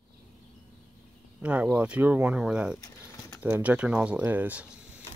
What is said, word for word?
Alright, well, if you were wondering where that the injector nozzle is,